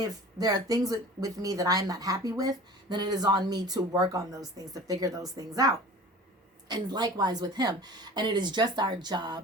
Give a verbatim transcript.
If there are things with, with me that I am not happy with, then it is on me to work on those things, to figure those things out. And likewise with him. And it is just our job